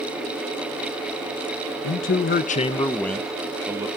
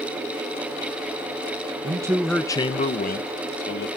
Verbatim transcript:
Into her chamber went, full of